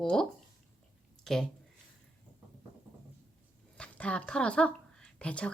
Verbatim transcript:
꼭 이렇게 탁탁 털어서 데쳐